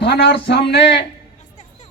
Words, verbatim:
থানার সামনে